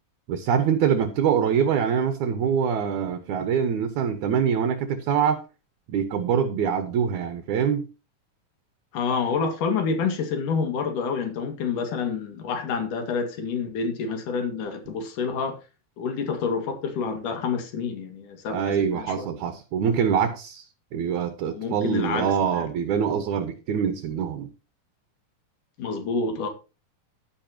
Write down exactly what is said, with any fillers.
بس عارف انت لما بتبقى قريبه، يعني انا مثلا هو فعليا مثلا ثمانية وانا كاتب سبعة، بيكبروا بيعدوها يعني، فاهم؟ اه، هو الاطفال ما بيبانش سنهم برضه قوي. انت ممكن مثلا واحده عندها ثلاث سنين، بنتي مثلا، تبص لها تقول دي تصرفات طفل عندها خمس سنين، يعني سابقه ايوه سنها حصل شويه. حصل، وممكن العكس بيبقى ممكن اطفال العكس اه فعلا. بيبانوا اصغر بكتير من سنهم. مظبوط اه.